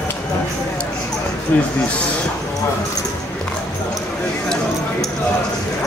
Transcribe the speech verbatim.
What is this?